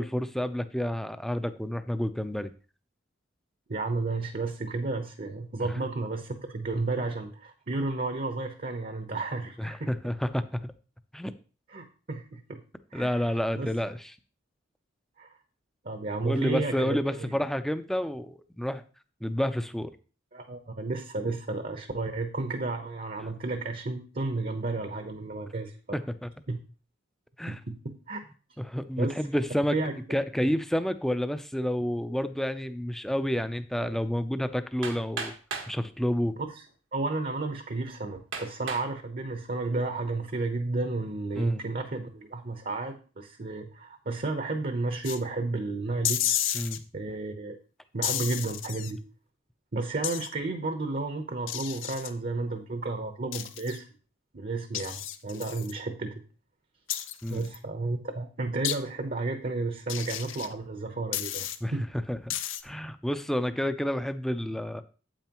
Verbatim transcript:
الفرصة أقابلك فيها أخدك ونروح ناكل جمبري. يا عم ماشي، بس كده بس ظبطنا بس انت في الجمبري، عشان بيقولوا ان هو ليه وظايف تانية يعني انت عارف. لا لا لا، ما بس تقلقش. طب يا عم قول لي في بس قول لي اكلات بس تانية. فرحك امتى ونروح نتباهى في سور. آه، لسه لسه لا شوية تكون كده يعني، عملت لك عشرين طن جمبري ولا حاجة من نباتاتي ف... بتحب بس طب في السمك؟ أكل. ك... كيف سمك ولا بس لو برضه يعني مش قوي، يعني انت لو موجود هتاكله، لو مش هتطلبه؟ بص هو انا انا مش كيف سمك، بس انا عارف قد ايه ان السمك ده حاجة مفيدة جدا، وان امم. يمكن افيد من اللحمة ساعات، بس بس انا بحب المشوي وبحب المقلي. امم. إيه، بحب جدا الحاجات دي. بس يعني أنا مش كيف برضو اللي هو ممكن اطلبه فعلا زي ما انت بتقول كده، اطلبه بالاسم بالاسم يعني، يعني لا مش حتتي. بس امم. انت انت ايه بقى بتحب حاجات تانية غير السمك؟ يعني نطلع من الزفارة دي بقى. بص انا كده كده بحب